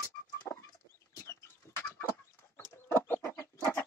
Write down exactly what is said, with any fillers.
(no speech)